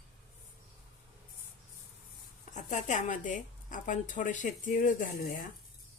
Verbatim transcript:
आता त्यामध्ये आपण थोडेसे तीळ घालूया।